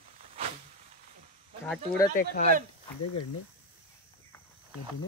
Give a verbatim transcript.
खाट उडत आहे खाट.